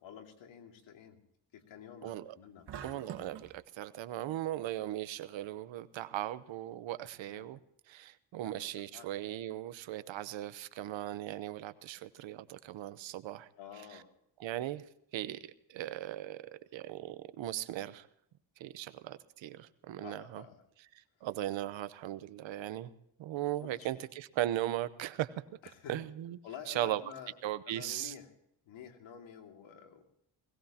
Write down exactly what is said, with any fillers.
والله مشتاقين مشتاقين، كيف كان يومك؟ والله طمنا. والله أنا بالأكثر تمام، والله يومي شغل وتعب ووقفة و ومشي شوي وشوية عزف كمان يعني ولعبت شوية رياضة كمان الصباح، آه، يعني في آآ يعني مُثمر، في شغلات كتير رائع، عملناها، رائع. قضيناها الحمد لله يعني، والله وهيك أنت كيف كان نومك؟ إن والله شاء أنا الله ما في أنا أنا كوابيس. منيح، منيح نومي و